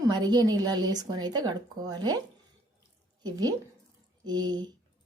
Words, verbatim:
మరిగే నీళ్ళలో వేసుకొని అయితే కడుక్కోవాలి. ఇవి ఈ